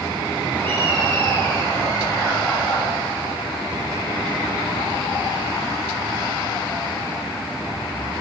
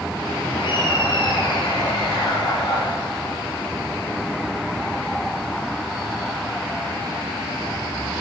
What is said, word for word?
(no speech)